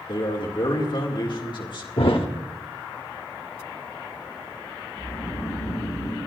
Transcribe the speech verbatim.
They are the very foundations of sport.